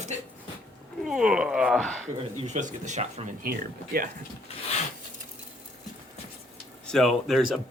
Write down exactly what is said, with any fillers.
You're supposed to get the shot from in here, but yeah. So there's a